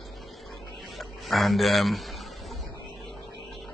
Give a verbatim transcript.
and um,